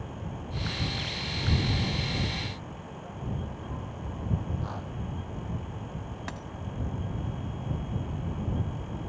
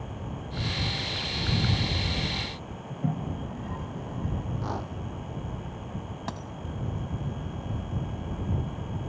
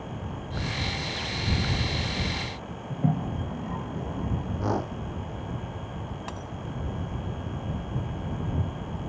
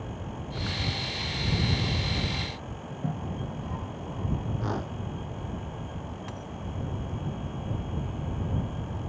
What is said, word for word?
(no speech)